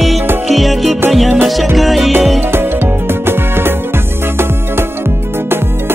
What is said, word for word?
kiakifanya mashaka ye